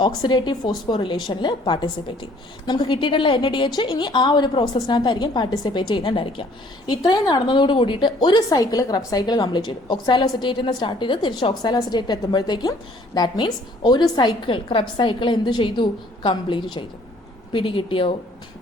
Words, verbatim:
Oxidative ഫോസ്ഫോറിലേഷനിൽ participate ചെയ്യും. നമുക്ക് കിട്ടിയിട്ടുള്ള എൻ എ ഡി എച്ച് ഇനി ആ ഒരു പ്രോസസ്സിനകത്തായിരിക്കും പാർട്ടിസിപ്പേറ്റ് ചെയ്യുന്നുണ്ടായിരിക്കുക. ഇത്രയും നടന്നതോട് കൂടിയിട്ട് ഒരു സൈക്കിൾ ക്രബ് സൈക്കിൾ കംപ്ലീറ്റ് ചെയ്തു. ഓക്സാലോഅസറ്റേറ്റിൽ നിന്ന് സ്റ്റാർട്ട് ചെയ്ത് തിരിച്ച് ഓക്സാലോഅസറ്റേറ്റ് എത്തുമ്പോഴത്തേക്കും ദാറ്റ് മീൻസ് ഒരു സൈക്കിൾ ക്രബ് സൈക്കിൾ എന്ത് ചെയ്തു? കംപ്ലീറ്റ് ചെയ്തു. പിടി കിട്ടിയോ?